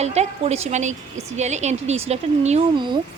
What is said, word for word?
সিরিয়ালটা করেছি, মানে সিরিয়ালে এন্ট্রি নিয়েছিল একটা নিউ মুখ